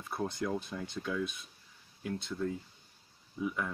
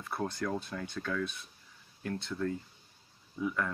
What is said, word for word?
of course the alternator goes into the um,